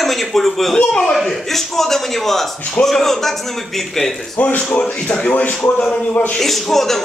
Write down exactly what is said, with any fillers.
Мені полюбили. О, молодець! І шкода мені вас, і шкода? Що ви отак з ними бідкаєтесь. Ой, шкода, і так, ой, шкода мені вас. І шкода